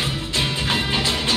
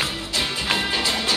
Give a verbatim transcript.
(no speech)